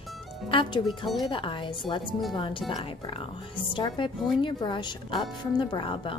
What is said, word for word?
After we color the eyes, let's move on to the eyebrow. Start by pulling your brush up from the brow bone